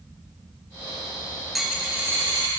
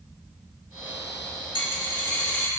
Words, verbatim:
(no speech)